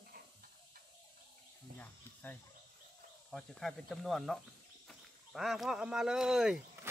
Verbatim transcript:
อยากกินใส่พอจะขายเป็นจำนวนเนาะมาพ่อเอามาเลย